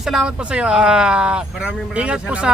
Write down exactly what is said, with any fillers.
Salamat po sa iyo. Uh, maraming maraming ingat po salamat. Sa